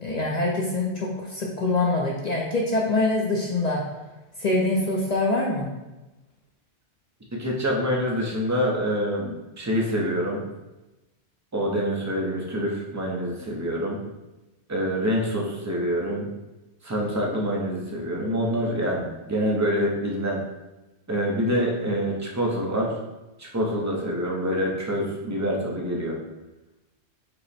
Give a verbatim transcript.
Yani herkesin çok sık kullanmadık. Yani ketçap mayonez dışında sevdiğin soslar var mı? İşte ketçap mayonez dışında e, şeyi seviyorum. O demin söylediğimiz trüf mayonezi seviyorum. E, ranch sosu seviyorum. Sarımsaklı mayonezi seviyorum. Onlar yani genel böyle bilinen. E, bir de e, chipotle var. Chipotle da seviyorum. Böyle köz biber tadı geliyor.